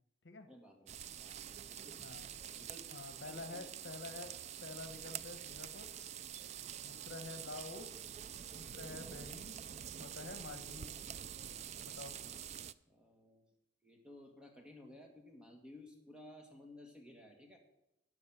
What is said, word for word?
ठीक है, पहला है पहला है पहला विकल्प है सिंगापुर, दूसरा है लाओस, तीसरा है बहरीन, चौथा है मालदीव। बताओ। ये तो थोड़ा कठिन हो गया क्योंकि मालदीव पूरा समुद्र से घिरा है, ठीक है,